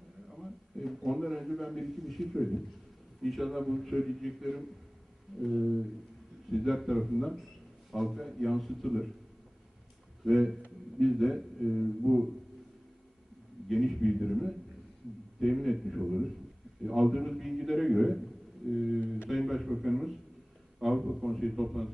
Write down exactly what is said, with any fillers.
Ama e, ondan önce ben bir iki bir şey söyleyeyim. İnşallah bu söyleyeceklerim e, sizler tarafından halka yansıtılır. Ve biz de e, bu geniş bildirimi temin etmiş oluruz. E, aldığımız bilgilere göre e, Sayın Başbakanımız Avrupa Konseyi toplantısı